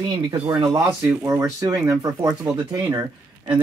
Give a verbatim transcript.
because we're in a lawsuit where we're suing them for forcible detainer.